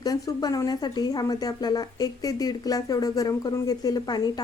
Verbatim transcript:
chicken soup बनवण्यासाठी ह्यामध्ये आपल्याला एक ते दीड ग्लास एवढं गरम करून घेतलेलं पाणी टाक